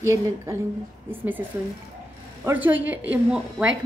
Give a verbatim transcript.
ये इसमें से सोई। और जो ये वाइट